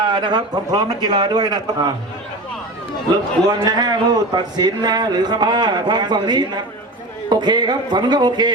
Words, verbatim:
นะครับพร้อมนักกีฬาด้วยนะครับรบกวนนะฮะผู้ตัดสินนะหรือข้ามาทางฝั่งนี้โอเคครับฝั่งนั้นก็โอเค